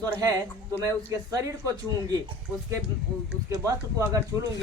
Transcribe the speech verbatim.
है तो मैं उसके शरीर को छूऊंगी, उसके उसके वस्त्र को अगर छू लूंगी